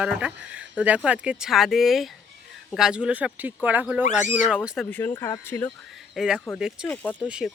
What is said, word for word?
বারোটা। তো দেখো আজকে ছাদে গাছগুলো সব ঠিক করা হলো। গাছগুলোর অবস্থা ভীষণ খারাপ ছিল। এই দেখো দেখছো কত শেকড়